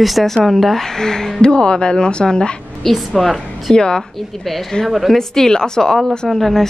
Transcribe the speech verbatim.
Just en sån där. Mm. Du har väl någon sån där? I svart. Ja. Inte beige. Den här var då... Men still, alltså alla sådana är